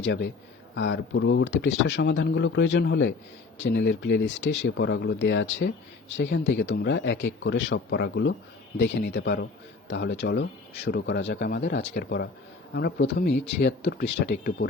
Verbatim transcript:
যাবে। আর পূর্ববর্তী পৃষ্ঠার সমাধানগুলো প্রয়োজন হলে চ্যানেলের প্লেলিস্টে সে পড়াগুলো দেওয়া আছে, সেখান থেকে তোমরা এক এক করে সব পড়াগুলো দেখে নিতে পারো। তাহলে চলো শুরু করা যাক আমাদের আজকের পড়া। আমরা প্রথমেই ছিয়াত্তর পৃষ্ঠাটি একটু পড়ি।